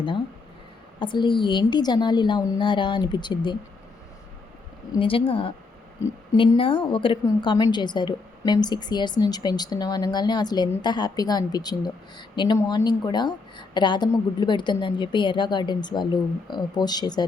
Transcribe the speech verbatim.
కదా, అసలు ఏంటి జనాలు ఇలా ఉన్నారా అనిపించిద్ది నిజంగా. నిన్న ఒకరు కామెంట్ చేశారు, మేము సిక్స్ ఇయర్స్ నుంచి పెంచుతున్నాం అనగానే అసలు ఎంత హ్యాపీగా అనిపించిందో. నిన్న మార్నింగ్ కూడా రాధమ్మ గుడ్లు పెడుతుందని చెప్పి ఎర్రా గార్డెన్స్ వాళ్ళు పోస్ట్ చేశారు.